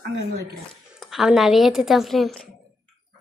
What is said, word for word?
அங்கங்கே வைக்கிறேன். அவன் நிறைய ஏற்றுத்தான் ஃப்ரெண்ட்.